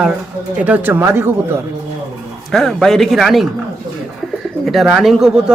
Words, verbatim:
আর এটা হচ্ছে মাদি কবুতর, হ্যাঁ ভাই এটা কি রানিং? এটা রানিং কবুতর।